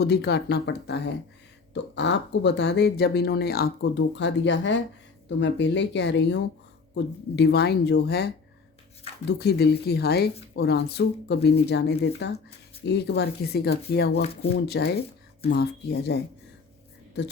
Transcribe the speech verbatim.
खुद ही काटना पड़ता है। तो आपको बता दें, जब इन्होंने आपको धोखा दिया है तो मैं पहले ही कह रही हूँ, कुछ डिवाइन जो है दुखी दिल की हाय और आंसू कभी नहीं जाने देता। एक बार किसी का किया हुआ खून चाहे माफ़ किया जाए।